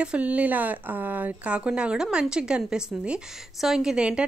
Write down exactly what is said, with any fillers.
Full ఇలా కాకుండా కూడా మంచిగా కనిపిస్తుంది. సో ఇంక ఇదేంటంటే